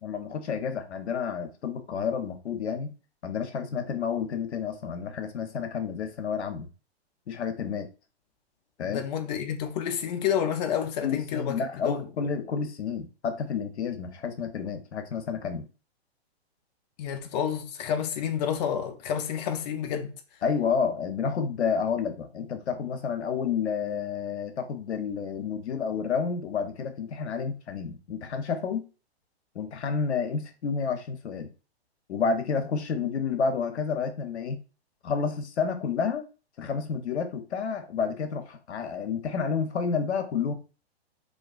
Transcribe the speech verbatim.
ما بناخدش اجازه، احنا عندنا في طب القاهره المفروض يعني ما عندناش حاجه اسمها ترم اول وترم تاني، اصلا عندنا حاجه اسمها سنه كامله زي الثانويه العامه، مفيش حاجه ترمات. ده فاهم؟ المده يعني انتوا كل السنين كده، ولا مثلا اول كل سنتين كده السنين، وبعد كده لا اول بتبداوا؟ كل كل السنين، حتى في الامتياز مفيش حاجه اسمها ترمات، في حاجه اسمها سنه كامله. يعني انتوا بتقعدوا خمس سنين دراسه، خمس سنين خمس سنين بجد؟ ايوه اه بناخد، هقول لك بقى، انت بتاخد مثلا اول آه، تاخد الموديول او الراوند، وبعد كده تمتحن عليه امتحانين، امتحان شفوي وامتحان ام سي كيو مية وعشرين سؤال، وبعد كده تخش الموديول اللي بعده وهكذا لغايه لما ايه، تخلص السنه كلها في خمس موديولات وبتاع، وبعد كده تروح ع- امتحن عليهم فاينل بقى كلهم.